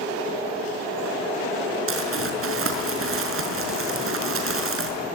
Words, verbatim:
(no speech)